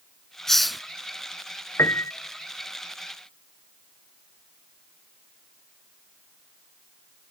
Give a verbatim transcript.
(no speech)